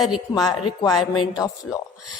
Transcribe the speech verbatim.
requirement of law.